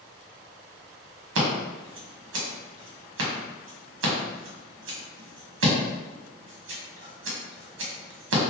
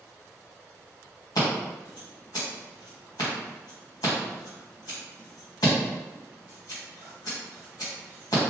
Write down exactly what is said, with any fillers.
(no speech)